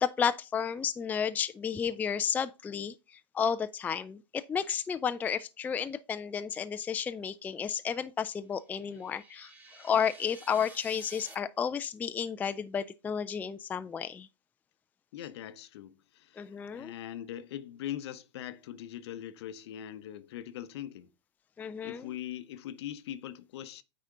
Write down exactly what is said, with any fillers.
The platforms nudge behavior subtly all the time. It makes me wonder if true independence and decision making is even possible anymore, or if our choices are always being guided by technology in some way. Yeah, that's true. Mm-hmm. And uh, it brings us back to digital literacy and uh, critical thinking. If Mm-hmm. we if we teach people to question